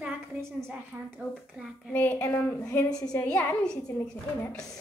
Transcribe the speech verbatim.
kraken is en zij gaan het openkraken. Nee, en dan beginnen ze zo, ja, nu zit er niks meer in, hè.